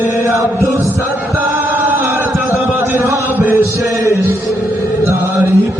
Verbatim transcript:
আব্দুল সাত্তার চাঁদাবাজির হবে শেষ।